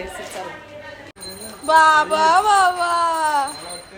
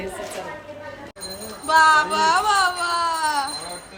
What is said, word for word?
बाबा बाबा